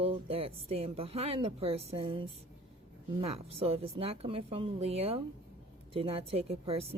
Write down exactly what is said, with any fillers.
that stand behind the person's mouth. So if it's not coming from Leo, do not take it personally.